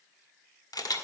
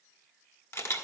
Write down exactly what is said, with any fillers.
(no speech)